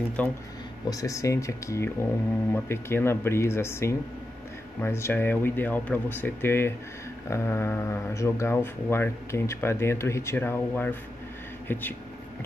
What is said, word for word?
Então você sente aqui uma pequena brisa assim, mas já é o ideal para você ter uh, jogar o, o ar quente para dentro e retirar o ar reti